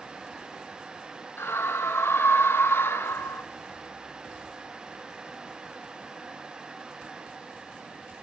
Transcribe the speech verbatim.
(no speech)